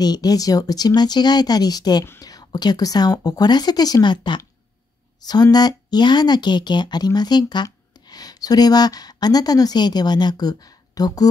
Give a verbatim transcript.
り、レジを打ち間違えたりして、お客さんを怒らせてしまった。そんな嫌な経験ありませんか？それはあなたのせいではなく、毒